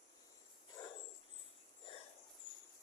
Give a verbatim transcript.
(no speech)